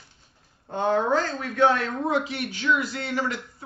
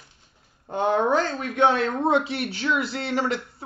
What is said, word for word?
All right, we've got a rookie jersey, number to